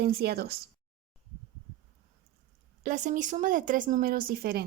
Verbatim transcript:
Potencia dos. La semisuma de tres números diferentes